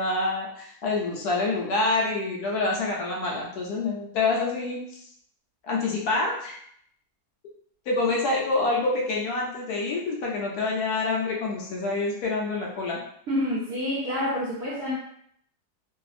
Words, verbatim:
a, a disgustar el lugar y luego le vas a agarrar la mala. Entonces te vas así anticipada, te comes algo, algo pequeño antes de ir, pues para que no te vaya a dar hambre cuando estés ahí esperando en la cola. Sí, claro, por supuesto.